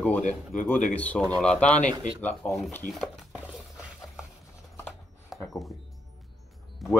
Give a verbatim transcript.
Code, due code che sono la Tane e la Onki. Ecco qui.